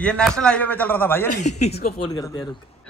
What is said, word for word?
ये national highway पे चल रहा था भाई अभी। इसको फोन करते हैं रुक।